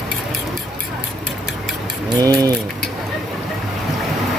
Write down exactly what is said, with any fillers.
นี่